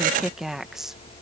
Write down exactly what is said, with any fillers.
pickaxe